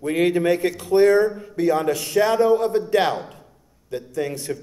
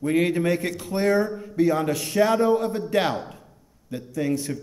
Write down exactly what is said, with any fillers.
We need to make it clear beyond a shadow of a doubt that things have